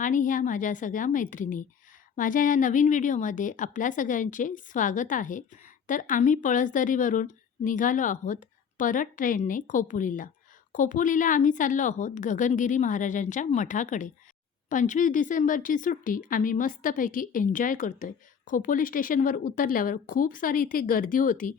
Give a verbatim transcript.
आणि ह्या माझ्या सगळ्या मैत्रिणी. माझ्या ह्या नवीन व्हिडिओमध्ये आपल्या सगळ्यांचे स्वागत आहे. तर आम्ही पळसदरीवरून निघालो आहोत परत ट्रेनने खोपोलीला. खोपोलीला आम्ही चाललो आहोत गगनगिरी महाराजांच्या मठाकडे. पंचवीस डिसेंबरची सुट्टी आम्ही मस्तपैकी एन्जॉय करतोय. खोपोली स्टेशनवर उतरल्यावर खूप सारी इथे गर्दी होती